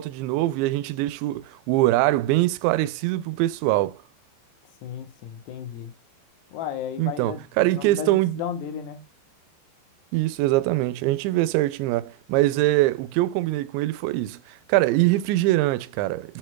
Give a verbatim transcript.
de novo e a gente deixa o, o horário bem esclarecido pro pessoal. Sim, sim, entendi. Uai, aí vai Então, na cara, e decisão, da questão. decisão dele, né? Isso, exatamente. A gente vê certinho lá. Mas é, o que eu combinei com ele foi isso. Cara, e refrigerante, cara?